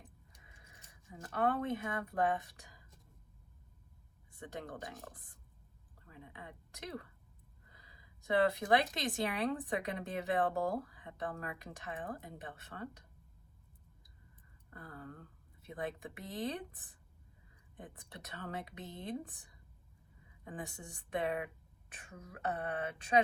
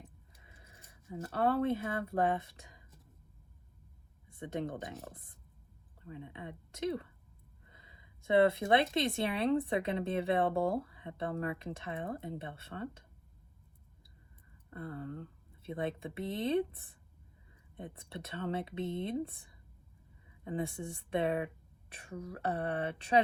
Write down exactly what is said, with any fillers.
And all we have left is the dingle dangles. We're going to add two. So if you like these earrings, they're going to be available at Belle Mercantile in Bellefonte. Um, if you like the beads, it's Potomac Beads. And this is their tr uh, treasure.